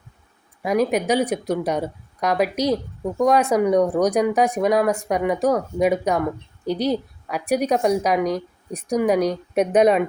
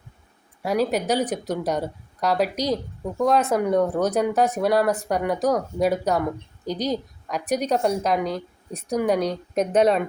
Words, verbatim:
అని పెద్దలు చెప్తుంటారు. కాబట్టి ఉపవాసంలో రోజంతా శివనామస్మరణతో గడుపుతాము. ఇది అత్యధిక ఫలితాన్ని ఇస్తుందని పెద్దలు అంటారు.